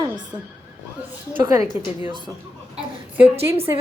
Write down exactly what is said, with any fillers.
mısın? Çok hareket ediyorsun. Evet. Gökçe'yi mi seviyorsun?